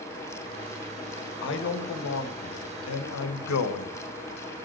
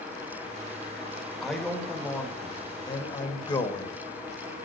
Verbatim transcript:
I don't belong, and I'm going.